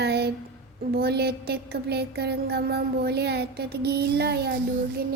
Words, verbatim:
බෝලෙත් එක්ක ප්ලේ කරන් ගමන් බෝලේ ඈතට ගිහිල්ලා එයා දුවගෙන